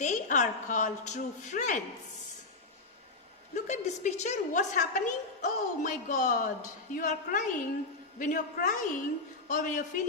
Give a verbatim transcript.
They are called true friends. Look at this picture. What's happening? Oh my God, you are crying. When you're crying or when you're feeling